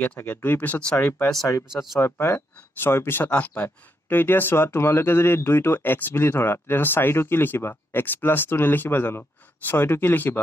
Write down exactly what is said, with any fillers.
থাকে দুই পিছত চাৰি পায় চাৰি পিছত ছয় পায় ছয় পিছত আঠ পায় তো এতিয়া সোৱা তোমালোকে যদি দুই টো x বুলি ধৰা তেতিয়া চাৰি টো কি লিখিবা x প্লাস টো নিলিখিবা জানো ছয় টো কি লিখিবা